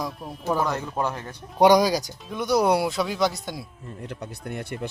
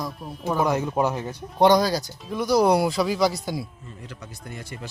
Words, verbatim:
করা এগুলো করা হয়ে গেছে করা হয়ে গেছে এগুলো তো সবই পাকিস্তানি। এটা পাকিস্তানি আছে, এবার